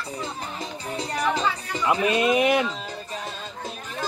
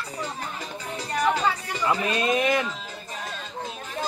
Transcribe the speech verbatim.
Amin.